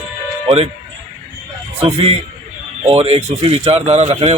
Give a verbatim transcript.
और एक सूफी और एक सूफी विचारधारा रखने